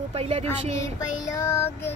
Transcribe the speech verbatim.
पहिल्या दिवशी पहिलं